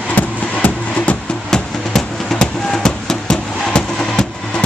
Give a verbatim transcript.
(no speech)